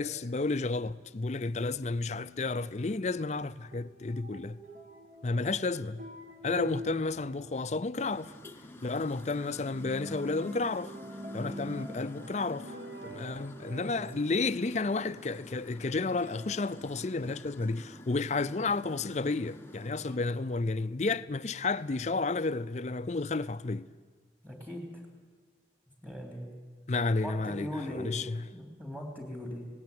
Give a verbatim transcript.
بس بيولوجي غلط، بيقول لك انت لازم مش عارف تعرف ليه، لازم اعرف الحاجات دي كلها؟ ما ملهاش لازمه. انا لو مهتم مثلا بمخ واعصاب ممكن اعرف، لو انا مهتم مثلا بنساء ولاده ممكن اعرف، لو انا اهتم بقلب ممكن اعرف. تمام. انما ليه ليه انا واحد ك ك كجنرال اخش انا في التفاصيل اللي ملهاش لازمه دي، وبيحاسبونا على تفاصيل غبيه، يعني يصل بين الام والجنين ديت مفيش حد يشاور عليها غير غير لما يكون متخلف عقليا. اكيد يعني. ما علينا ما المنطق علينا يقول معلش. ايه؟ المنطق يقول ايه؟